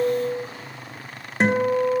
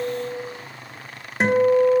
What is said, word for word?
(no speech)